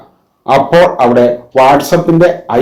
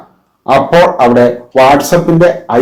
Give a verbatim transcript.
അപ്പോൾ അവിടെ വാട്സപ്പിന്റെ ഐ